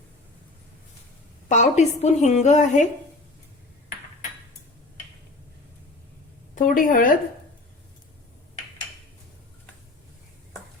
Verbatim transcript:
पाव टीस्पून हिंग आहे, थोडी हळद,